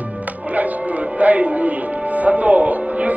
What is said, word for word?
同じくだいにい佐藤祐